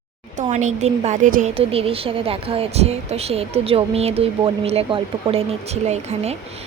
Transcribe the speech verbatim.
তো অনেক দিন বাদে যেহেতু দিদির সাথে দেখা হয়েছে, তো সেহেতু জমিয়ে দুই বোন মিলে গল্প করে নিচ্ছিল এখানে।